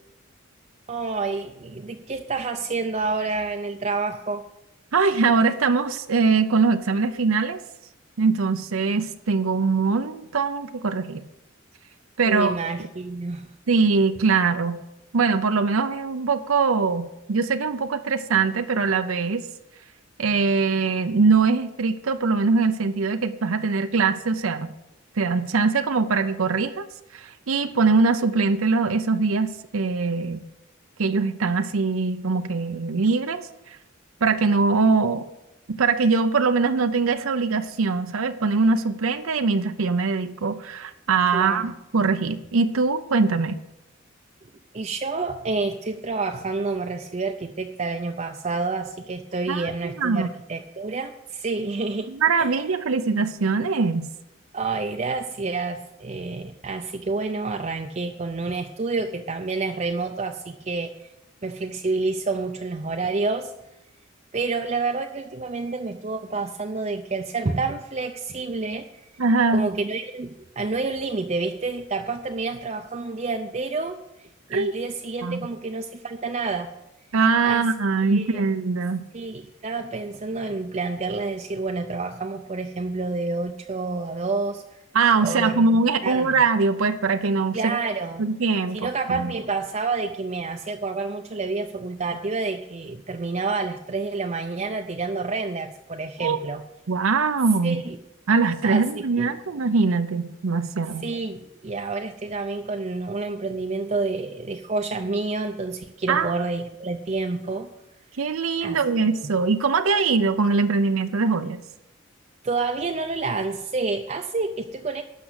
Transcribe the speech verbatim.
Ay, ¿de qué estás haciendo ahora en el trabajo? Ay, ahora estamos eh, con los exámenes finales, entonces tengo un montón que corregir. Me Pero imagino. sí, claro. Bueno, por lo menos es un poco, yo sé que es un poco estresante, pero a la vez eh, no es estricto, por lo menos en el sentido de que vas a tener clase, o sea, te dan chance como para que corrijas y ponen una suplente lo- esos días eh, que ellos están así como que libres para que no, para que yo por lo menos no tenga esa obligación, ¿sabes? Ponen una suplente y mientras que yo me dedico Claro. a corregir. Y tú, cuéntame. Y yo eh, estoy trabajando, me recibí de arquitecta el año pasado, así que estoy en un estudio de Ah, arquitectura. Sí. maravilla, felicitaciones. Ay, gracias. Eh, así que bueno, arranqué con un estudio que también es remoto, así que me flexibilizo mucho en los horarios. Pero la verdad que últimamente me estuvo pasando de que al ser tan flexible, Ajá. como que no hay, ah, no hay un límite, ¿viste? Capaz terminás trabajando un día entero y el día siguiente como que no hace falta nada. Así Ah, que entiendo. sí, estaba pensando en plantearle decir, bueno, trabajamos por ejemplo de ocho a dos Ah, o o sea, como de un, un tarde. horario, pues, para que no se el Claro, si no tiempo. capaz me pasaba de que me hacía acordar mucho la vida facultativa de que terminaba a las tres de la mañana tirando renders, por ejemplo. Wow. Sí, A las tres de la así mañana, que imagínate, demasiado. sí, y ahora estoy también con un emprendimiento de, de joyas mío, entonces quiero poder Ah, dedicarle tiempo. qué lindo Así eso. ¿Y cómo te ha ido con el emprendimiento de joyas? todavía no lo lancé. Hace que estoy con él